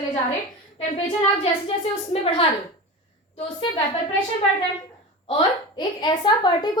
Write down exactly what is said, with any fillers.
जा रहे हैं, टेम्परेचर आप जैसे जैसे उसमें बढ़ा रहे हो तो उससे वेपर प्रेशर बढ़ रहा है और एक ऐसा पार्टिकल